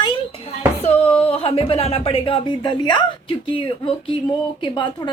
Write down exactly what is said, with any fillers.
सो so, हमें बनाना पड़ेगा अभी दलिया, क्योंकि वो कीमो के बाद थोड़ा